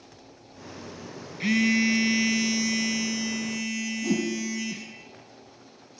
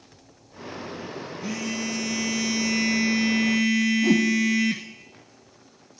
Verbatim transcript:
(no speech)